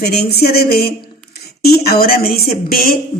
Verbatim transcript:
transferencia de B, y ahora me dice B